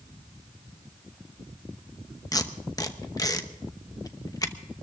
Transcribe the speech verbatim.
(no speech)